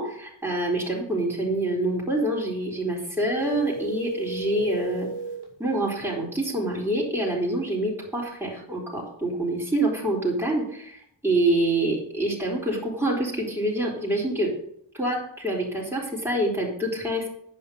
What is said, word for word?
Heu, mais je t'avoue qu'on est une famille, heu, nombreuse, hein. J'ai j'ai ma sœur et j'ai, heu, mon grand frère, donc qui sont mariés et à la maison, j'ai mes trois frères encore. Donc on est six enfants au total et et je t'avoue que je comprends un peu ce que tu veux dire. J'imagine que toi, tu es avec ta sœur, c'est ça? Et tu as d'autres frères et s